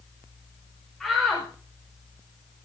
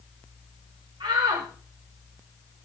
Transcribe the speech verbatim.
Ow!